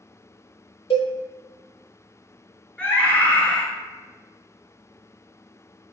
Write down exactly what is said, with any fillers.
(no speech)